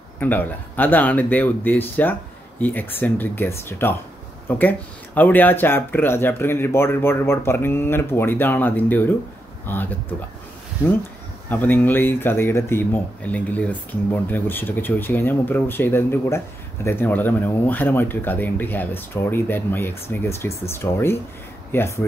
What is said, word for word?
ഉണ്ടാവില്ല. അതാണ് ഇതേ ഉദ്ദേശിച്ച ഈ എക്സെൻട്രിക് ഗസ്റ്റ് കേട്ടോ. ഓക്കെ, അവിടെ ആ ചാപ്റ്റർ ആ ചാപ്റ്റർ ഇങ്ങനെ ഒരുപാട് ഒരുപാട് ഒരുപാട് പറഞ്ഞിങ്ങനെ പോവാണ്. ഇതാണ് അതിൻ്റെ ഒരു ആകത്തുക. അപ്പോൾ നിങ്ങൾ ഈ കഥയുടെ തീമോ അല്ലെങ്കിൽ റസ്കിൻ ബോണ്ടിനെ കുറിച്ചിട്ടൊക്കെ ചോദിച്ചു കഴിഞ്ഞാൽ മൂപ്പരെ കുറിച്ച് എഴുതാതിൻ്റെ കൂടെ അദ്ദേഹത്തിന് വളരെ മനോഹരമായിട്ടൊരു കഥയുണ്ട്. Have A story that my eccentric guest is A story.